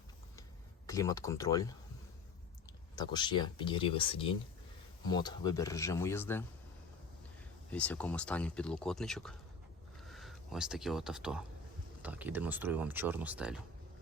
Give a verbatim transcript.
клімат-контроль. Також є підігріви сидінь, мод вибір режиму їзди. Ось в якому стані підлокотничок. Ось таке от авто. Так, і демонструю вам чорну стелю.